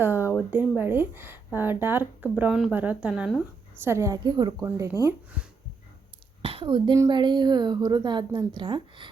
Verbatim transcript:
ಉದ್ದಿನಬೇಳೆ dark brown ಬರೋ ತನಕ ಸರಿಯಾಗಿ ಹುರ್ಕೊಂಡಿನಿ. ಉದ್ದಿನಬೇಳೆ ಹುರಿದಾದ ನಂತರ